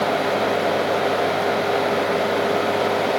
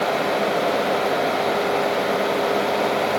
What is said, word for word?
(no speech)